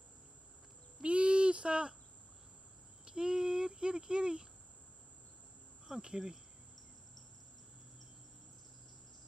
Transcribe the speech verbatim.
Bisa. Kiri, kiri, kiri. Oh, kiri.